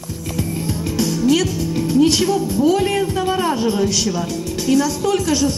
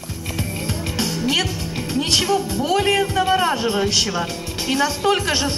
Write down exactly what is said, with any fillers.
Нет ничего более завораживающего и настолько же